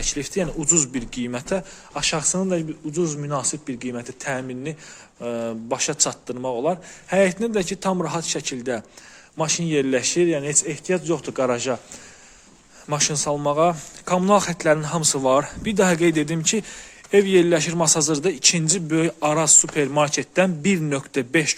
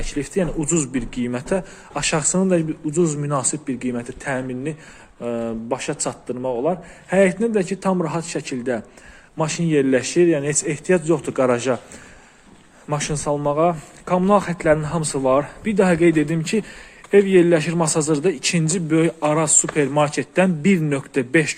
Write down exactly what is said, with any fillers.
təklifdir. Yəni ucuz bir qiymətə, aşağısının da bir ucuz, münasib bir qiyməti təminini ə, başa çatdırmaq olar. Həyətində də ki, tam rahat şəkildə maşın yerləşir. Yəni heç ehtiyac yoxdur qaraja maşın salmağa. Kommunal xətlərinin hamısı var. Bir daha qeyd edim ki, ev yerləşir Masazırda ikinci böyük Araz supermarketdən bir nöqtə beş